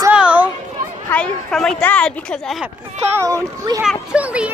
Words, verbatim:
So, hi from my dad because I have this phone. We have to leave.